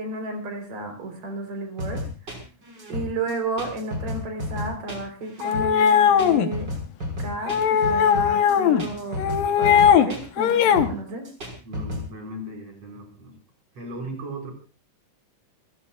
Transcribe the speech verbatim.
en una empresa usando SolidWorks y luego en otra empresa trabajé con el K, ¿lo conoces? No, realmente ya no conozco. En lo único otro